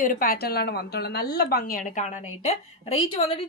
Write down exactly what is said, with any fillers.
ഒരു പാറ്റേണിലാണ് വന്നിട്ടുള്ളത്. നല്ല ഭംഗിയാണ് കാണാനായിട്ട്. റേറ്റ് വന്നിട്ട്